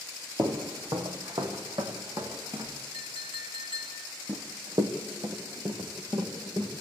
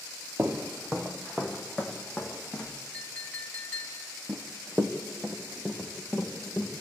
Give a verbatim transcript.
(no speech)